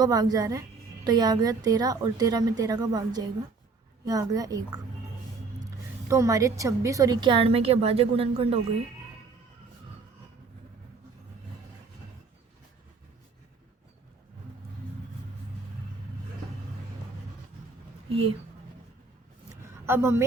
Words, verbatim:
का भाग जा रहा है तो ये आ गया तेरह और तेरह में तेरह का भाग जाएगा, ये आ गया एक। तो हमारे छब्बीस और इक्यानवे के भाज्य गुणनखंड हो गए ये। अब हमें